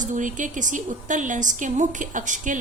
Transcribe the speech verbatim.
दूरी के किसी उत्तल लेंस के मुख्य अक्ष के